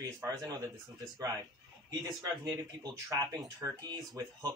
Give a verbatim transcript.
As far as I know that this is described, he describes native people trapping turkeys with hooks